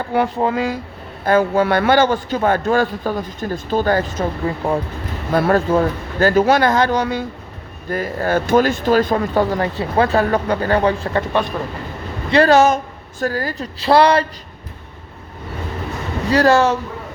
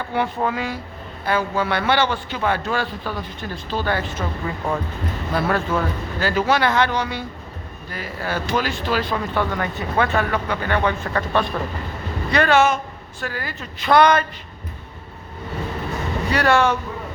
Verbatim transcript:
one for me. And when my mother was killed by her daughters in two thousand fifteen, they stole that extra green card. My mother's daughter. Then the one I had on me, the uh, police stole it from me in two thousand nineteen. Once I locked me up in N Y U psychiatric hospital. You know, so they need to charge, you know,